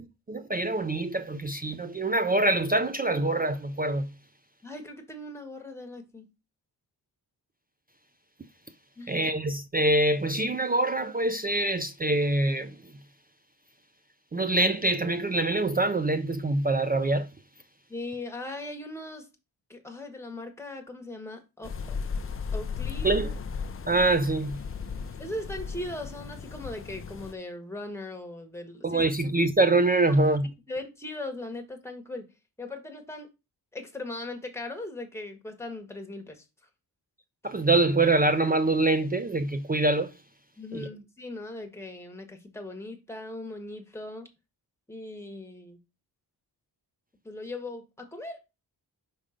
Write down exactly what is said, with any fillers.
Una playera bonita, porque sí, no tiene una gorra. Le gustaban mucho las gorras, me acuerdo. Ay, creo que tengo una gorra de él aquí. Este, pues sí, una gorra puede ser, este, unos lentes. También creo que a mí le gustaban los lentes como para rabiar. Sí, ay, hay unos que, ay, de la marca, ¿cómo se llama? O- o- Oakley. Clay. Ah, sí. Esos están chidos, son así como de que, como de runner o del, Como sí, de ciclista runner, ajá. sí, se ven chidos, la neta están cool. Y aparte no están extremadamente caros, de que cuestan tres mil pesos. Ah, pues entonces les puede regalar nomás los lentes, de que cuídalos. Y ya. Ujú, sí, ¿no? De que una cajita bonita, un moñito y pues lo llevo a comer.